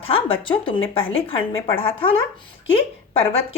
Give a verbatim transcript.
था। बच्चों, तुमने पहले खंड में पढ़ा था ना कि पर्वत